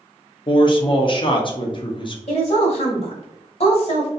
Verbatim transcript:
Four small shots went through his. It is all humbug. Also,